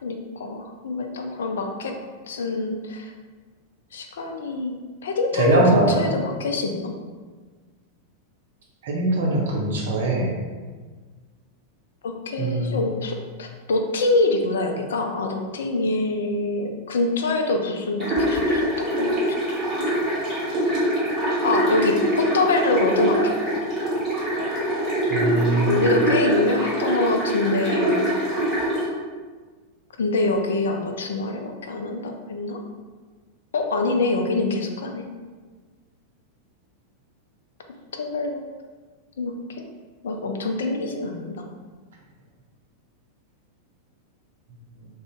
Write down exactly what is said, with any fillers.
그니까. 이게 딱 그런 마켓 무슨 시간이 패딩턴 대형 근처에도 마켓이 있나? 패딩턴역 근처에 마켓이 음, 없어. 노팅힐이구나 여기가. 아 노팅힐 근처에도 무슨 마켓이 없었다. 아 여기 포터벨로 월드마켓. 여기 음, 꽤 유명했던 것 같은데. 근데 여기가 뭐 주말에밖에 안 한다고 했나? 어 아니네 여기는 계속 하네. 포터벨 마켓 막 엄청 땡기진 않는다.